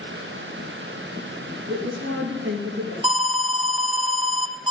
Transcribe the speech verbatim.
It was hard to think of the best.